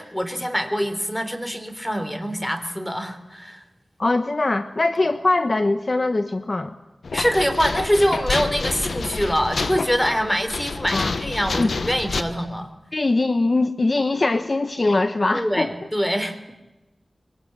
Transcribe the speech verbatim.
我之前买过一次，那真的是衣服上有严重瑕疵的。哦，真的啊那可以换的。你像那种情况是可以换，但是就没有那个兴趣了，就会觉得哎呀，买一次衣服买成这样，我就不愿意折腾了。这已经影已经影响心情了，是吧？对对，